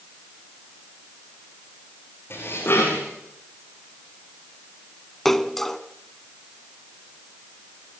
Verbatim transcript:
(no speech)